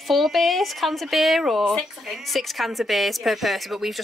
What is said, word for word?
four beers, cans of beer, or six, I think. Six cans of beers yeah. per person, but we've just